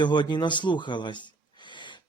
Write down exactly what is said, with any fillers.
сьогодні наслухалась.